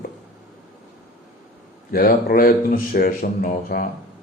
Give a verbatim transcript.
ജലപ്രളയത്തിനു ശേഷം നോഹ